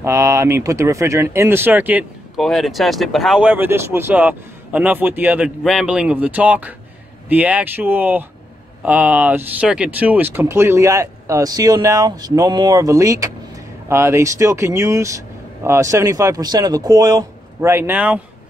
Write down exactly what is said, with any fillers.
Uh, I mean, put the refrigerant in the circuit, go ahead and test it. But however, this was uh, enough with the other rambling of the talk. The actual uh, circuit two is completely uh, sealed now. There's no more of a leak. Uh, they still can use seventy-five percent uh, of the coil right now.